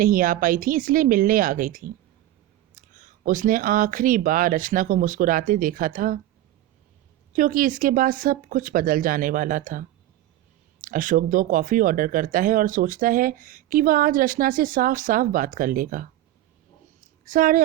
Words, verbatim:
नहीं आ पाई थी, इसलिए मिलने आ गई थी। उसने आखिरी बार रचना को मुस्कुराते देखा था, क्योंकि इसके बाद सब कुछ बदल जाने वाला था। अशोक दो कॉफ़ी ऑर्डर करता है और सोचता है कि वह आज रचना से साफ साफ बात कर लेगा। साढ़े